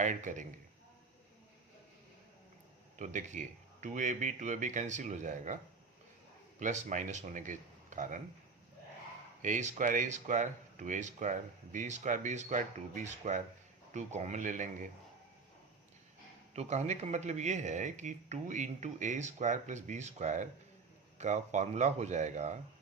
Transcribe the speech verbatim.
Add करेंगे तो देखिए to A B to A B cancel हो जाएगा प्लस माइनस होने के कारण ए square A square to A square B square B square to be square two common ले लेंगे। तो कहने का मतलब ये है कि टू इंटू ए स्क्वायर प्लस बी स्क्वायर का फॉर्मूला हो जाएगा